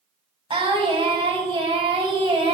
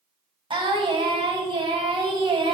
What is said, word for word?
Oh yeah, yeah, yeah.